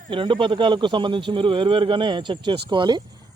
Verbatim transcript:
ఈ రెండు పథకాలకు సంబంధించి మీరు వేరువేరుగానే చెక్ చేసుకోవాలి.